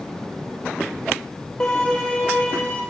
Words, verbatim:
(no speech)